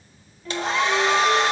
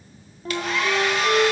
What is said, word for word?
(no speech)